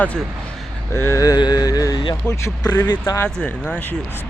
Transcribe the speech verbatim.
Я хочу привітати наші